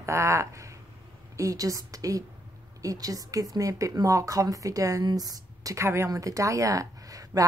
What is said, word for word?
that he just he he just gives me a bit more confidence to carry on with the diet.